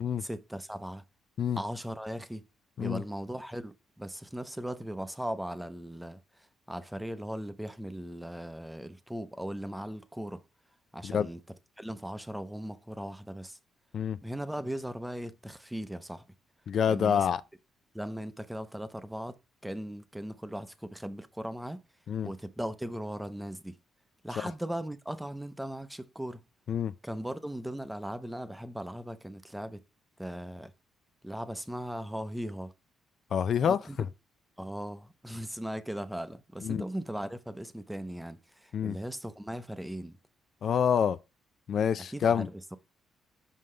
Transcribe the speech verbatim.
ستة سبعة امم. عشرة يا أخي. بيبقى امم. الموضوع حلو، بس في نفس الوقت بيبقى صعب على ال على الفريق اللي هو اللي بيحمل آه، الطوب أو اللي معاه الكورة، عشان ده. انت بتتكلم في عشرة وهم كورة واحدة بس. امم. هنا بقى بيظهر بقى ايه التخفيل يا صاحبي. ان مثلا جدع. لما انت كده وتلاتة أربعة، كان كأن كل واحد فيكم بيخبي الكورة معاه، امم. وتبدأوا تجروا ورا الناس دي صح. لحد بقى ما يتقطع ان انت معكش الكورة. امم. كان برضو من ضمن الألعاب اللي أنا بحب ألعبها كانت لعبة آه، لعبة اسمها ها هي ها. اه هيها. ممكن تبقى اه اسمها كده فعلا، بس انت امم. ممكن تبقى عارفها باسم تاني يعني. اللي امم. هي استغماية فريقين. اه ماشي أكيد كم. عارف استغماية.